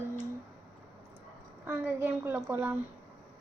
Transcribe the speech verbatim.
வாங்க கேம்குள்ளே போகலாம்.